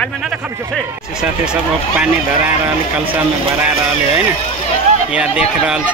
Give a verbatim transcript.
साथी सब पानी धराएर अलिक कलसामा भराएर अलि हैन यहाँ देख रहल